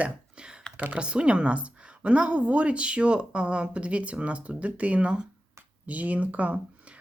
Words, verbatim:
Все. Така красуня в нас. Вона говорить, що, подивіться, у нас тут дитина, жінка,